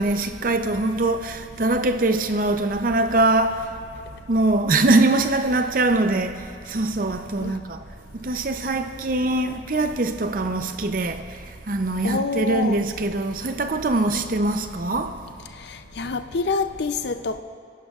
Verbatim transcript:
ね、しっかりと本当だらけてしまうとなかなかもう何もしなくなっちゃうので、そうそう、あとなんか私最近ピラティスとかも好きであのやってるんですけど、そういったこともしてますか？いやピラティスと